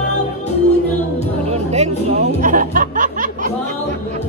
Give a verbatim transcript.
I don't think so.